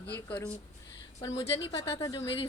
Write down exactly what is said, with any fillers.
ये करूँ, पर मुझे नहीं पता था जो मेरी